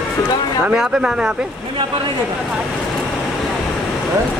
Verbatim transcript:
Ma'am यहाँ पे ma'am यहाँ पे मैम यहाँ पर नहीं देखा।